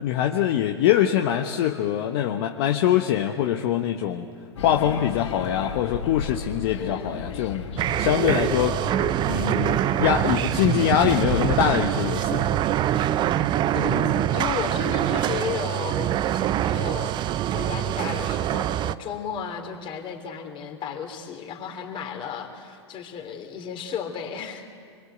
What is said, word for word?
女孩子也也有一些蛮适合那种蛮蛮休闲，或者说那种画风比较好呀，或者说故事情节比较好呀，这种相对来说压竞技压力没有那么大的一些游戏。周末啊，就宅在家里面打游戏，然后还买了就是一些设备。